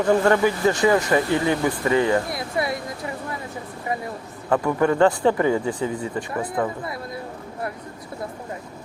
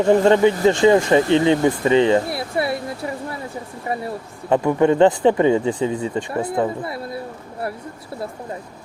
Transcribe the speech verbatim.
Можемо зробити дешевше або швидше? Ні, це не через мене, через центральний офіс. А ви передасте привіт, якщо візиточку оставлю? Я не знаю, вони... А, візиточку доставляють.